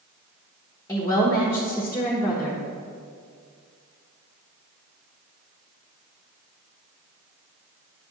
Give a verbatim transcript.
A well matched sister and brother.